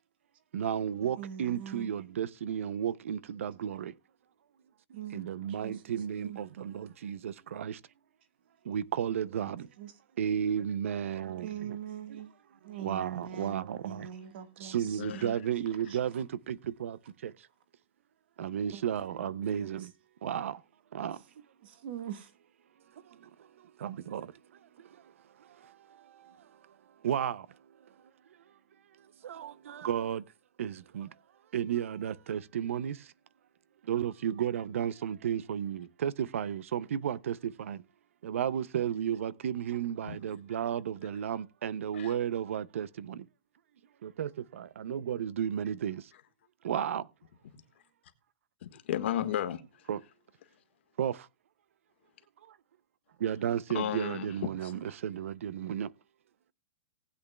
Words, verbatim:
Now walk into Amen. your destiny and walk into that glory. In the In mighty Jesus' name name. of the Lord Jesus Christ, we call it that. Jesus. Amen. Amen. Wow, Amen. wow, wow. Amen. God Soon bless you'll be you. driving, you'll be driving to pick people up to church. I mean, so amazing. Yes. Wow, wow. Thank God. Wow. God is good. Any other testimonies? Those of you, God have done some things for you. Testify. Some people are testifying. The Bible says we overcame him by the blood of the Lamb and the word of our testimony. So testify. I know God is doing many things. Wow. Yeah, man of God. Prof, Prof we are dancing here Um, already morning. I'm sending already in the morning.